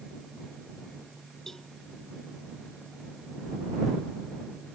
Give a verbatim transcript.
(no speech)